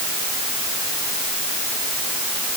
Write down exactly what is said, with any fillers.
(no speech)